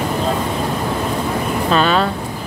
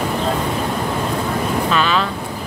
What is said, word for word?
好。